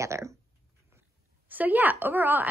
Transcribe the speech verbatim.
together. So yeah, overall,